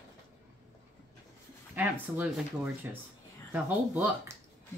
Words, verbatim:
Absolutely gorgeous. Yeah. The whole book.